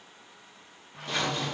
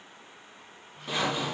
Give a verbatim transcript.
(no speech)